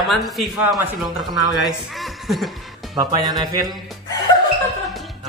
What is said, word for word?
Zaman FIFA masih belum terkenal guys. Bapaknya Nevin